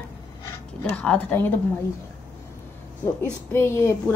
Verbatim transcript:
कि अगर हाथ हटाएंगे तो बीमारी है। तो इस पे ये पूरा